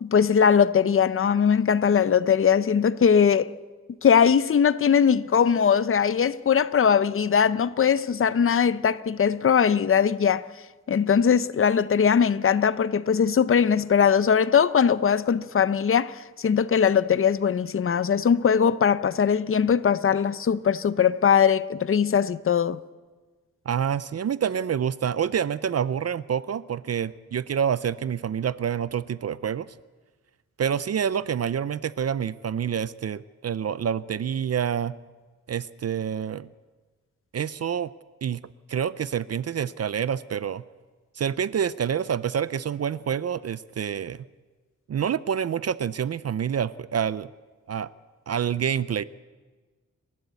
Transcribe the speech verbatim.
Pues la lotería, ¿no? A mí me encanta la lotería. Siento que, que ahí sí no tienes ni cómo. O sea, ahí es pura probabilidad. No puedes usar nada de táctica, es probabilidad y ya. Entonces, la lotería me encanta porque pues es súper inesperado. Sobre todo cuando juegas con tu familia, siento que la lotería es buenísima. O sea, es un juego para pasar el tiempo y pasarla súper, súper padre, risas y todo. Ah, sí, a mí también me gusta. Últimamente me aburre un poco porque yo quiero hacer que mi familia prueben otro tipo de juegos. Pero sí es lo que mayormente juega mi familia, este, el lo- la lotería, este, eso, y creo que serpientes y escaleras, pero serpientes y escaleras, a pesar de que es un buen juego, este, no le pone mucha atención mi familia al, jue- al, a- al gameplay.